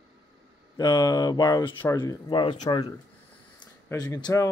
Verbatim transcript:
uh, wireless charging, wireless charger. As you can tell,